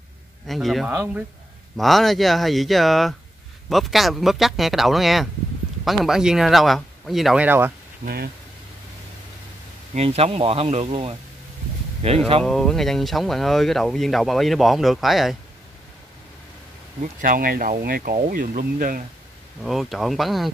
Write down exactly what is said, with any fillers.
Ăn gì mỡ không biết. Mỡ nữa chứ hay gì chứ. Bóp cá bóp chắc nghe cái đầu nó nghe. Bắn bắn viên đâu à? Bắn viên đầu ngay đâu à? Nè. Nghe sống bò không được luôn à. Để ừ, sống. Bắn ngay chân sống bạn ơi, cái đầu viên đầu mà bởi vì nó bò không được phải rồi. Bước sau ngay đầu ngay cổ dùm lum trơn. Ô trời bắn